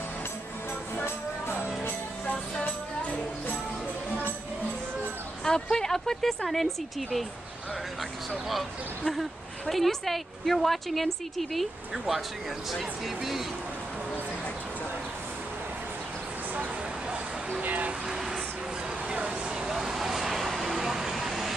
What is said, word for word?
I'll put I'll put this on N C T V. All right, knock yourself out. Can you say you're watching N C T V? You're watching N C T V. Yeah.